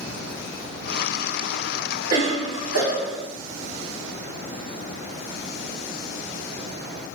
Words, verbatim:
(no speech)